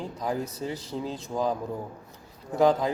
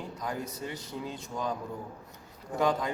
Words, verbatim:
다윗을 심히 좋아하므로 그가 다윗